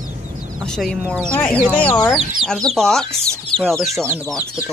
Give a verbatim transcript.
I'll show you more when we get home. All right, here they are out of the box. Well, they're still in the box, but the